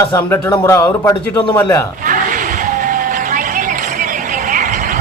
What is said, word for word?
സംരക്ഷണ മുറ അവർ പഠിച്ചിട്ടൊന്നുമല്ല.